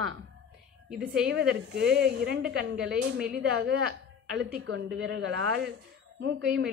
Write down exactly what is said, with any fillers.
இது செய்வதற்கு இரண்டு கண்களை மெலிதாக அழுத்திக்கொண்டு விரல்களால் மூக்கை